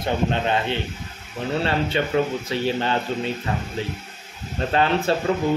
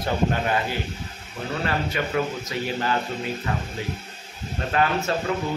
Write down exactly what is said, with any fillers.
संपणार आहे, म्हणून आमच्या प्रभूचं येणं अजूनही थांबले. आता आमचा प्रभू